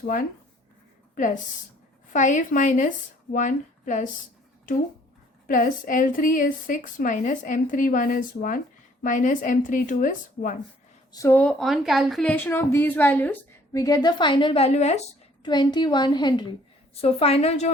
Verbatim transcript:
one plus five minus one plus two plus L three is six minus M three one is one minus M three two is one. So on calculation of these values, we get the final value as twenty-one Henry. So final जो